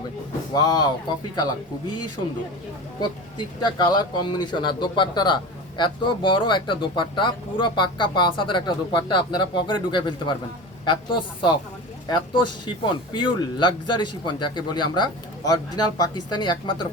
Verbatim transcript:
Wow, coffee colour খুবই সুন্দর, প্রত্যেকটা কালার কম্বিনেশন। আর দোপাট্টারা এত বড় একটা দোপাট্টা, পুরো পাক্কা পাঁচ হাতের একটা দোপাট্টা, আপনারা পকেটে ঢুকে ফেলতে পারবেন। এত সফট, এত শিফন, পিওর লাক্সারি শিফন যাকে বলি আমরা, অরিজিনাল পাকিস্তানি একমাত্র